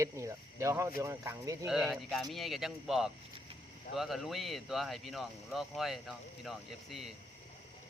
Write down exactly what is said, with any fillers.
เฮ็ดนี่แหละเดี๋ยวเขาเดี๋ยวกลางเวทีเออดีการมีไงก็จังบอกตัวก็ลุยตัวให้พี่น้องรอคอยเนาะพี่น้อง เอฟ ซี